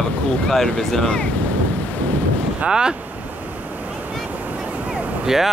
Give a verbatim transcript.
Have a cool kite of his own. Huh? Yeah.